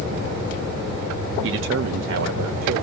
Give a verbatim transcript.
He determined, however, to